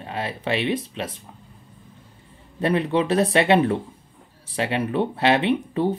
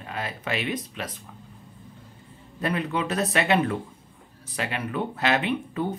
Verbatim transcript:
five is plus one. Then we'll go to the second loop. Second loop having two